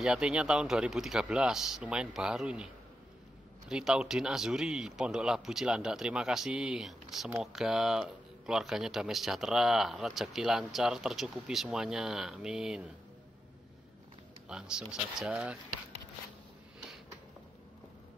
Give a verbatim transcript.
Yatinya tahun dua ribu tiga belas, lumayan baru ini. Ritaudin Azuri, Pondok Labu Cilandak, terima kasih. Semoga keluarganya damai sejahtera, rezeki lancar, tercukupi semuanya, amin. Langsung saja